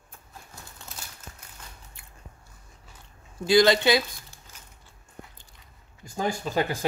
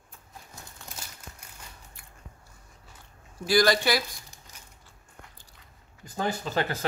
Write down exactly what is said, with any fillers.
Do you like shapes? It's nice, but like I said,